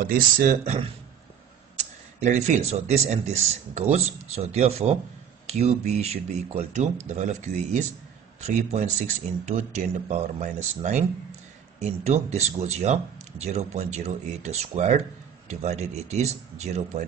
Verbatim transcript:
this uh, electric field. So this and this goes. So therefore Q B should be equal to, the value of Q A is three point six into ten to the power minus nine into, this goes here, zero point zero eight squared divided, it is zero point